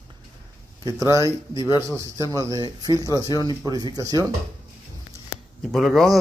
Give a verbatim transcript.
que trae diversos sistemas de filtración y purificación. Y por lo que vamos a